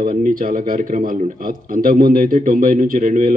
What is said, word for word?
అవన్నీ చాలా కార్యక్రమాలు ఉన్నాయి. అంతకుముందు అయితే తొంభై నుంచి రెండు వేల